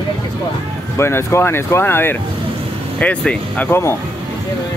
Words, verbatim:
Bueno, escojan, escojan a ver. Este, ¿a cómo?